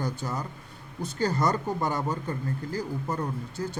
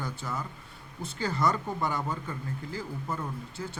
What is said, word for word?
चार, उसके हर को बराबर करने के लिए ऊपर और नीचे